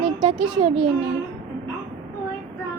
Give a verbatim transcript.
এটাকে সরিয়ে নেই।